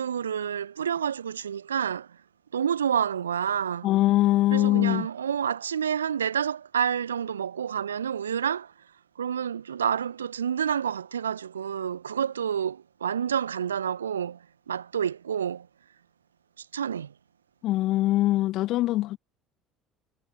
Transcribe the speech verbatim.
우유를 뿌려 가지고 주니까 너무 좋아하는 거야. 그래서 어. 그냥 어 아침에 한 네다섯 알 정도 먹고 가면은 우유랑 그러면 또 나름 또 든든한 것 같아 가지고 그것도 완전 간단하고 맛도 있고 추천해. 어, 나도 한번 거-